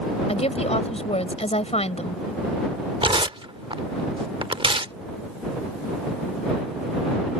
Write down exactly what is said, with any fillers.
I give the author's words as I find them.